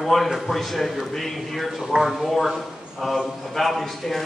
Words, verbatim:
Everyone, and appreciate your being here to learn more um, about these candidates.